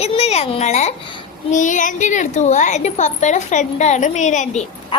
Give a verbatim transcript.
ഇന്ന് ഞങ്ങൾ മീരാൻറ്റിൻ്റെ അടുത്ത് പോവുക. എൻ്റെ പപ്പയുടെ ഫ്രണ്ടാണ് മീരാൻറ്റി.